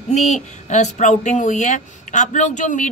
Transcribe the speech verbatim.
इतनी स्प्राउटिंग हुई है। आप लोग जो मीट